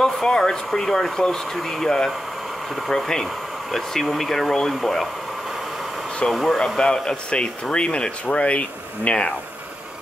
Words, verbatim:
So far, it's pretty darn close to the uh, to the propane. Let's see when we get a rolling boil. So we're about, let's say, three minutes right now.